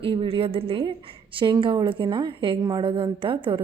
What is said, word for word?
ಈ ವಿಡಿಯೋದಲ್ಲಿ ಶೇಂಗಾ ಹೋಳಿಗೆನ ಹೇಗೆ ಮಾಡೋದು ಅಂತ ತೋರಿಸ್ತೀನಿ.